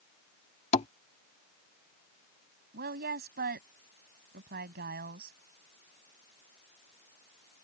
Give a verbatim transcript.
"Well, yes, but," replied Giles.